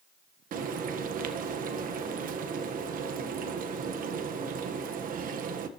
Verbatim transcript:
(no speech)